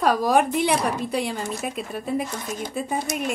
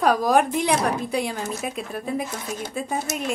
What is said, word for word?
Por favor, dile a papito y a mamita que traten de conseguirte estas reglas.